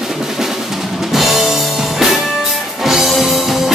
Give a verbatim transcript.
(no speech)